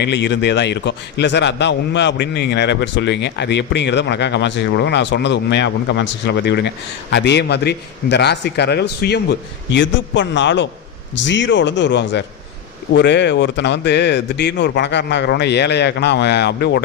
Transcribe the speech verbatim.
மைண்டில் இருந்தே தான் இருக்கும். இல்லை சார் அதுதான் உண்மை அப்படின்னு நீங்கள் நிறைய பேர் சொல்லுவீங்க. அது எப்படிங்கிறத உனக்காக கமெண்ட் செக்ஷன் போடுங்க. நான் சொன்னது உண்மையா அப்படின்னு கமெண்ட் செக்ஷனில் பற்றி விடுங்க. அதே மாதிரி இந்த ராசிக்காரர்கள் சுயம்பு எது பண்ணாலும் ஜீரோலேருந்து வருவாங்க சார். ஒரு ஒருத்தனை வந்து திடீர்னு ஒரு பணக்காரனாகிறவனை ஏழையாக்குனா அவன் அப்படியே